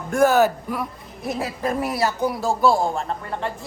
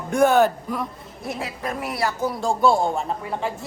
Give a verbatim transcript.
blood. Hmm? Init permi akong dugo. O, wala po yung naka-G